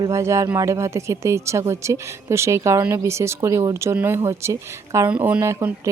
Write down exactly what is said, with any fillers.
ভাজা আর মাড়ে ভাতে খেতে ইচ্ছা করছে, তো সেই কারণে বিশেষ করে ওর জন্যই হচ্ছে, কারণ ও না এখন